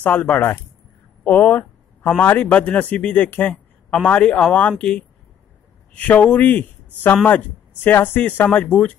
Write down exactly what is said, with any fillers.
साल बढ़ा है। और हमारी बदनसीबी देखें, हमारी आवाम की शऊरी समझ, सियासी समझ बूझ